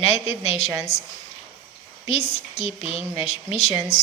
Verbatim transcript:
United Nations peacekeeping missions